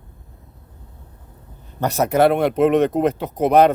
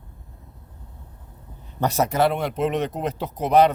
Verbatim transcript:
Masacraron al pueblo de Cuba estos cobardes.